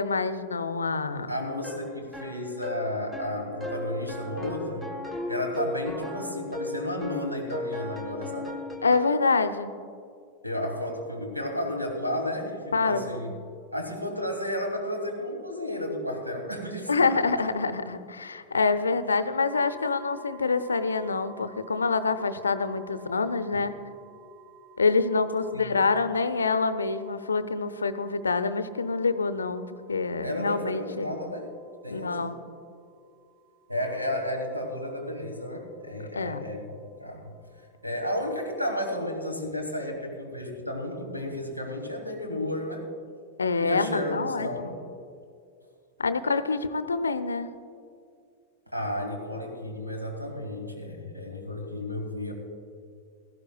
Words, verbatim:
Mas não a... A moça que fez a, a protagonista do outro, ela também, tipo assim, parecendo uma banda italiana agora, sabe? É verdade. Eu, a foto que ela parou de atuar, né? Claro. Assim, assim, vou trazer ela para trazer como cozinheira do quartel. É verdade, mas eu acho que ela não se interessaria não, porque como ela está afastada há muitos anos, né? Eles não consideraram, nem ela mesma falou que não foi convidada, mas que não ligou não, porque ela realmente... Não, né? Não. É, é, é a ditadura da beleza, né? É. é, é, é a única que está mais ou menos assim nessa época que eu vejo que está muito bem fisicamente é a Demi Moore, né? É, ela não é. A Nicole Kidman também, né? Ah, a Nicole Kidman, exatamente. É.